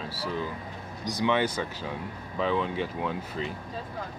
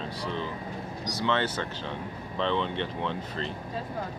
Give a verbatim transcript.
So this is my section, buy one get one free.